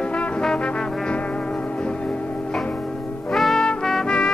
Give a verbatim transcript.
(no speech)